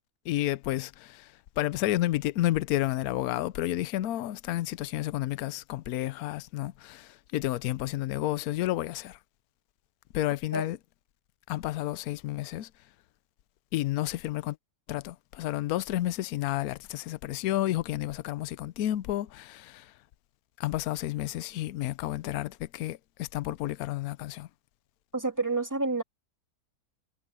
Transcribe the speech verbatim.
Y pues, para empezar, ellos no, inviti- no invirtieron en el abogado, pero yo dije, no, están en situaciones económicas complejas, ¿no? Yo tengo tiempo haciendo negocios, yo lo voy a hacer. Pero al final han pasado seis meses y no se firmó el contrato. Pasaron dos, tres meses y nada, el artista se desapareció, dijo que ya no iba a sacar música un tiempo. Han pasado seis meses y me acabo de enterar de que están por publicar una nueva canción. O sea, pero no saben nada.